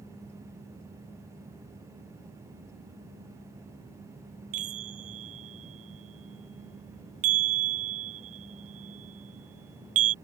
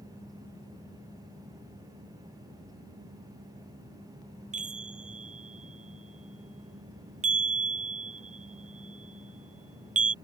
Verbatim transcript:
(no speech)